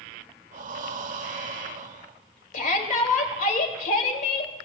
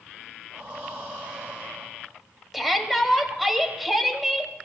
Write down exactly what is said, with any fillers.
ten dollars? Are you kidding me?